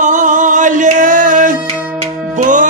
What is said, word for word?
Ale